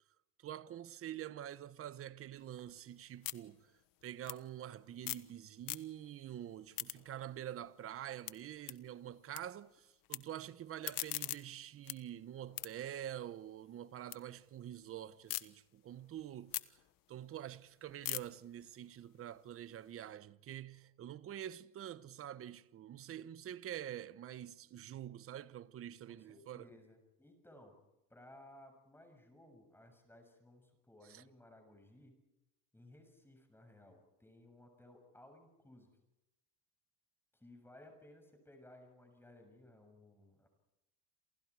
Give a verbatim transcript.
Tu aconselha mais a fazer aquele lance, tipo, pegar um Airbnbzinho, tipo, ficar na beira da praia mesmo, em alguma casa? Ou tu acha que vale a pena investir num hotel, numa parada mais tipo um resort, assim, tipo, como tu, como tu acha que fica melhor, assim, nesse sentido pra planejar a viagem? Porque eu não conheço tanto, sabe? Aí, tipo, não sei, não sei o que é mais jogo, sabe? Pra um turista Com vindo de fora. certeza. Então, para mais jogo, as cidades que vamos supor ali em Maragogi, em Recife, na real, tem um hotel all inclusive, que vale a pena você pegar aí uma diária ali, né, um,